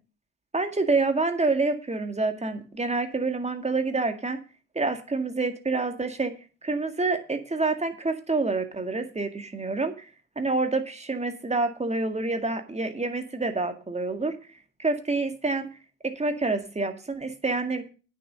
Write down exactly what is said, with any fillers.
Bence de ya, ben de öyle yapıyorum zaten. Genellikle böyle mangala giderken biraz kırmızı et, biraz da şey, kırmızı eti zaten köfte olarak alırız diye düşünüyorum. Hani orada pişirmesi daha kolay olur ya da ye- yemesi de daha kolay olur. Köfteyi isteyen ekmek arası yapsın, isteyen ne